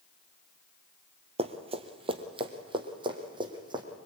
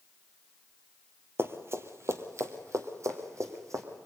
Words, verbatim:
(no speech)